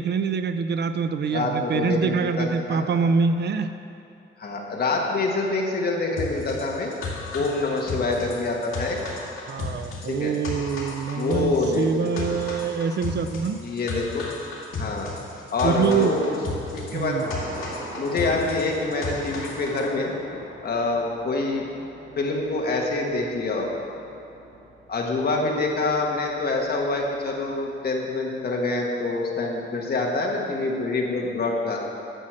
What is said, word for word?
देखने नहीं देखा, क्योंकि रात में तो भैया अपने पेरेंट्स देखा करते थे, पापा मम्मी हैं। हाँ, रात में सिर्फ एक सीरियल देखने मिलता था हमें, ओम नमः शिवाय करके आता था, ठीक है, वो ऐसे कुछ आता है, ये देखो। हाँ, और उसके बाद मुझे याद नहीं है कि मैंने टीवी पे घर में आ, कोई फिल्म को ऐसे देख लिया हो। अजूबा भी देखा हमने, तो ऐसा हुआ कि चलो टेंथ में कर गए, तो उस टाइम फिर से आता है ना टीवी ब्रॉडकास्ट,